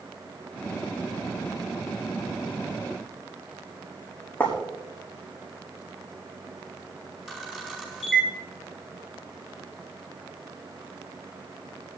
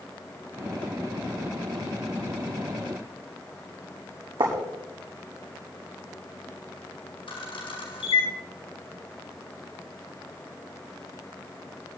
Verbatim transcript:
(no speech)